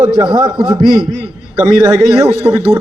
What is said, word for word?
जहां कुछ भी कमी रह गई है उसको भी दूर